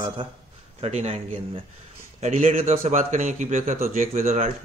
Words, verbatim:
था thirty nine गेंद में। एडिलेड की तरफ से बात करेंगे की प्लेयर का तो जैक वेदरवाल्ड